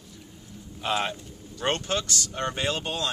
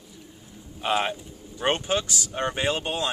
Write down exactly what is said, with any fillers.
Uh, rope hooks are available on